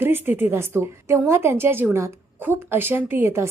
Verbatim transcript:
त्रिस्थितीत असतो तेव्हा त्यांच्या जीवनात खूप अशांती येत असते.